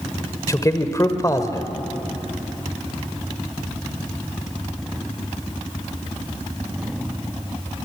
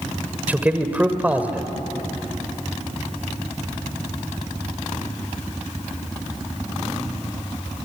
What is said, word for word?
She'll give you proof positive.